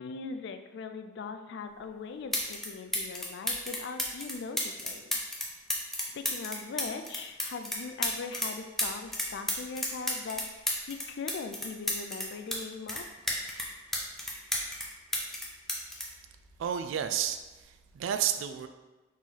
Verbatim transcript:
Music really does have a way of sneaking into your life without you noticing. Speaking of which, have you ever had a song stuck in your head that you couldn't even remember the name of? Oh, yes. That's the word.